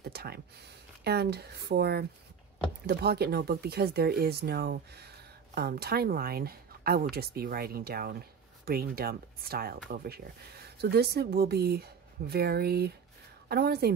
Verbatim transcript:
the time. And for the pocket notebook, because there is no um, timeline, I will just be writing down brain dump style over here. So this will be very, I don't want to say